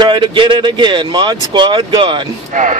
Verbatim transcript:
Try to get it again. Mod Squad gone.